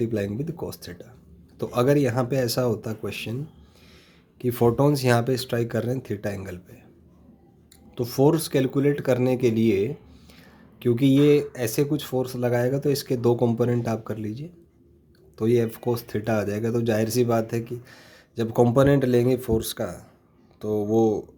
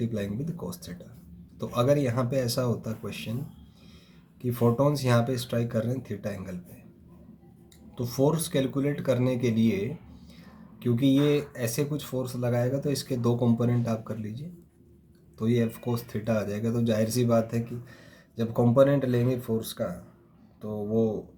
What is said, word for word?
Multiplying with cos theta. तो अगर यहाँ पे ऐसा होता क्वेश्चन कि फोटॉन्स यहाँ पे स्ट्राइक कर रहे हैं थीटा एंगल पे, तो फोर्स कैलकुलेट करने के लिए, क्योंकि ये ऐसे कुछ फोर्स लगाएगा तो इसके दो कंपोनेंट आप कर लीजिए, तो ये एफ कोस थीटा आ जाएगा। तो जाहिर सी बात है कि जब कंपोनेंट लेंगे फोर्स का तो वो